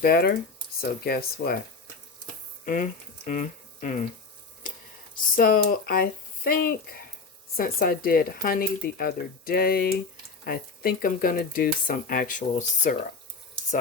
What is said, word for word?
better. So guess what? Mm, mm, mm. So I think since I did honey the other day, I think I'm going to do some actual syrup.